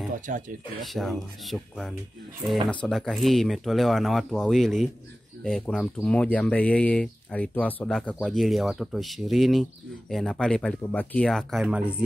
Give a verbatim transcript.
watu wachache tu. Inshallah, shukrani. E, na sadaka hii imetolewa na watu wawili. E, kuna mtu mmoja ambaye yeye alitoa sadaka kwa ajili ya watoto ishirini, e, na pale palipobakia akaimalizia